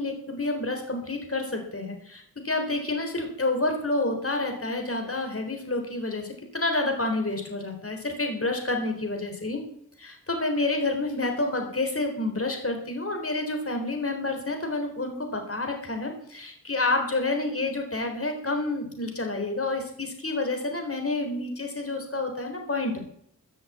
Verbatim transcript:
लेके भी हम ब्रश कंप्लीट कर सकते हैं। क्योंकि आप देखिए ना, सिर्फ ओवरफ्लो होता रहता है, ज़्यादा हैवी फ्लो की वजह से कितना ज़्यादा पानी वेस्ट हो जाता है, सिर्फ एक ब्रश करने की वजह से ही। तो मैं मेरे घर में मैं तो मग्गे से ब्रश करती हूँ, और मेरे जो फैमिली मेंबर्स हैं तो मैंने उनको बता रखा है कि आप जो है ना ये जो टैब है कम चलाइएगा, और इस इसकी वजह से ना मैंने नीचे से जो उसका होता है ना पॉइंट,